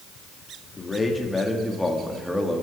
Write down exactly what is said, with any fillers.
The rage of added involvement, her alone.